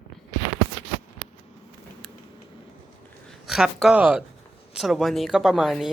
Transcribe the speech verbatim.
ครับก็สรุปวันนี้ก็ประมาณนี้